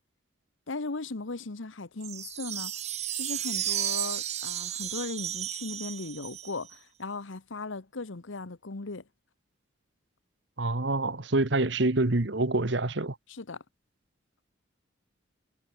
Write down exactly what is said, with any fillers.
但是为什么会形成海天一色呢？其实很多啊、呃很多人已经去那边旅游过，然后还发了各种各样的攻略。哦，所以它也是一个旅游国家，是吗？是的。